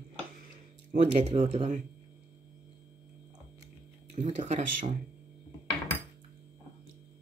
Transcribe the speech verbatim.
Вот для твердого. Вот и хорошо.